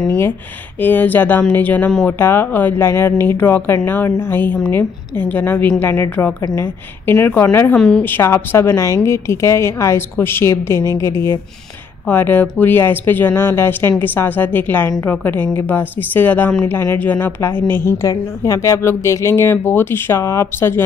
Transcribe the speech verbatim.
नहीं है। ज़्यादा हमने जो है ना मोटा लाइनर नहीं ड्रॉ करना और ना ही हमने जो है ना विंग लाइनर ड्रॉ करना है। इनर कॉर्नर हम शार्प सा बनाएंगे, ठीक है, आइज़ को शेप देने के लिए। और पूरी आइज़ पे जो है ना लैश लाइन के साथ साथ एक लाइन ड्रॉ करेंगे, बस। इससे ज़्यादा हमने लाइनर जो है ना अप्लाई नहीं करना। यहाँ पे आप लोग देख लेंगे मैं बहुत ही शार्प सा जो